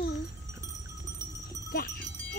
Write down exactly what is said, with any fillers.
Yeah.